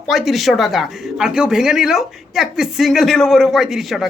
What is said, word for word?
পঁয়ত্রিশশো টাকা, আর কেউ ভেঙে নিলেও এক পিস সিঙ্গেল নিলেও পড়বে পঁয়ত্রিশশো টাকা।